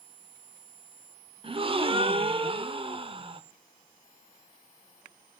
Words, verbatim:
(no speech)